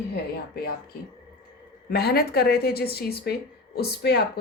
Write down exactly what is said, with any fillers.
है यहाँ पे आपकी। मेहनत कर रहे थे जिस चीज़ पे, उस पे आपको